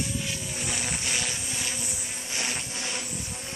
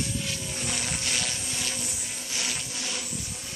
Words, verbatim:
(no speech)